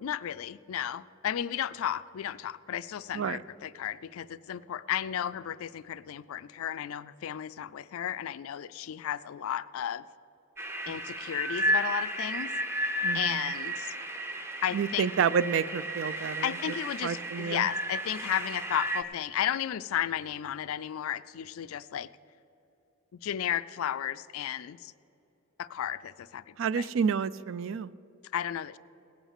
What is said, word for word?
Not really, no. I mean, we don't talk, we don't talk, but I still send her a Right. birthday card because it's important. I know her birthday is incredibly important to her, and I know her family is not with her, and I know that she has a lot of insecurities about a lot of things, Mhm. and I You think think that would make her feel I better think with it the would just card from you? yes, I think having a thoughtful thing I don't even sign my name on it anymore, it's usually just, like, generic flowers and a card that says happy How does birthday. she know it's from you? I don't know that